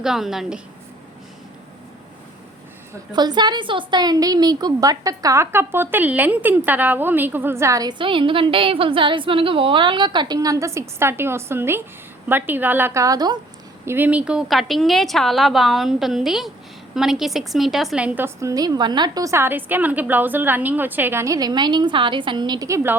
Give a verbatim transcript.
గా ఉందండి. ఫుల్ శారీస్ వస్తాయండి మీకు, బట్ కాకపోతే లెంత్ ఇంత రావు మీకు ఫుల్ శారీస్. ఎందుకంటే ఫుల్ శారీస్ మనకి ఓవరాల్గా కటింగ్ అంతా సిక్స్ థర్టీ వస్తుంది, బట్ ఇవి అలా కాదు. ఇవి మీకు కటింగే చాలా బాగుంటుంది. మనకి సిక్స్ మీటర్స్ లెంత్ వస్తుంది. వన్ ఆర్ టూ శారీస్కే మనకి బ్లౌజులు రన్నింగ్ వచ్చాయి, కానీ రిమైనింగ్ శారీస్ అన్నిటికీ బ్లౌజ్